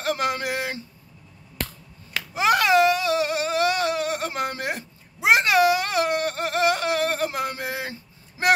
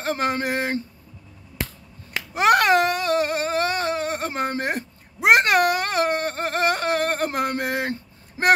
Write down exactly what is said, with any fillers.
Oh, mommy. Oh, mommy. Brother, mommy.